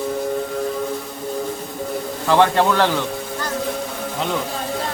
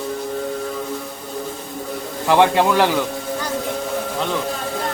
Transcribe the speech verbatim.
খাবার কেমন লাগলো? ভালো।